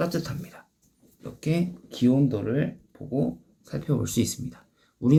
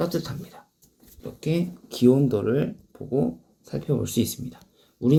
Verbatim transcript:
따뜻합니다. 이렇게 기온도를 보고 살펴볼 수 있습니다. 우리는